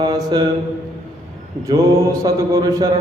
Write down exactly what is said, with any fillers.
ਜੋ ਸਤਿਗੁਰ ਸ਼ਰਨ